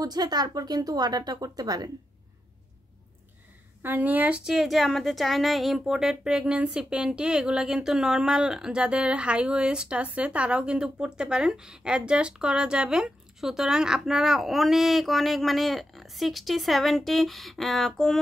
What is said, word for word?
বুঝে তারপর কিন্তু অর্ডারটা করতে পারেন। আর নিয়ে আসছি এই যে আমাদের চায়না ইম্পোর্টেড প্রেগনেন্সি পেন্টি। এগুলো কিন্তু নর্মাল যাদের হাই ওয়েস্ট আছে তারাও কিন্তু পরতে পারেন, অ্যাডজাস্ট করা যাবে। সুতরাং আপনারা অনেক অনেক মানে সিক্সটি সেভেন্টি কোমর